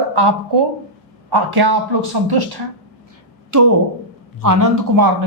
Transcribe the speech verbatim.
आपको आ, क्या आप लोग संतुष्ट हैं? तो आनंद कुमार ने